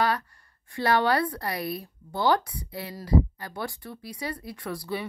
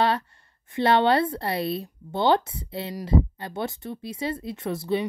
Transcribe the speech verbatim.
uh, flowers I bought, and I bought two pieces. Each was going